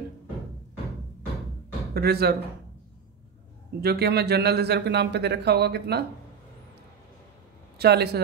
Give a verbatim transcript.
reserve, जो कि हमें जनरल रिजर्व के नाम पे दे रखा होगा कितना, चालीस हजार